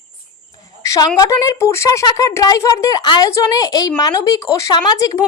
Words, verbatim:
সংগঠনের পুরসা শাখার ড্রাইভারদের আয়োজনে এই মানবিক ও সামাজিক